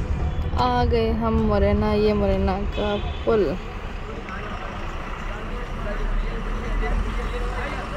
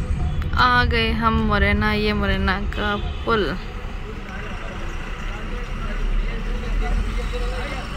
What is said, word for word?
आ गए हम मुरैना, ये मुरैना का पुल।